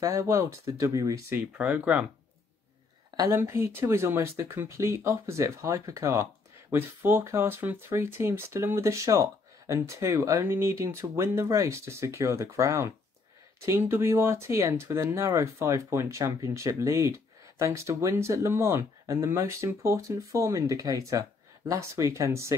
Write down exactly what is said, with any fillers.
farewell to the W E C programme. L M P two is almost the complete opposite of Hypercar, with four cars from three teams still in with a shot, and two only needing to win the race to secure the crown. Team W R T enter with a narrow five-point championship lead, thanks to wins at Le Mans and the most important form indicator, last weekend's